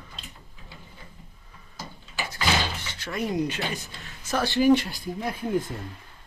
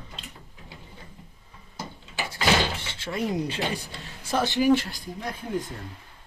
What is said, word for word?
It's strange. It's such an interesting mechanism.